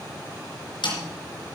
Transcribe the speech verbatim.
(no speech)